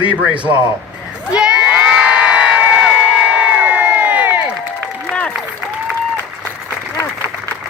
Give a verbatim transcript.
Libre's Law. Yay! Yes! Yes!